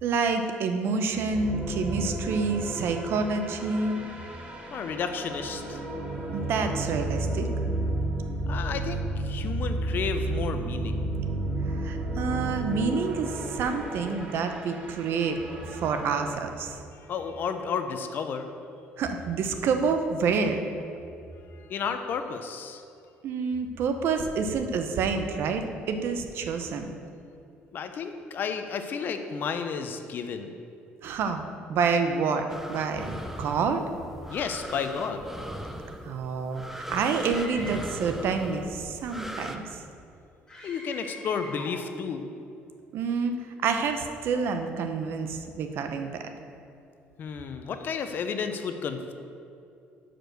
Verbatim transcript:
like emotion, chemistry, psychology. A reductionist. That's realistic. I I think human crave more meaning. Uh, meaning is something that we create for ourselves. Or, or, or discover Discover where. in our purpose. Mm, purpose isn't assigned, right? It is chosen. I think I, I feel like mine is given. Huh? By what? By God? Yes, by God. Oh, I envy that certainty sometimes. You can explore belief too. Mm, I have still unconvinced regarding that. Hmm, what kind of evidence would conf-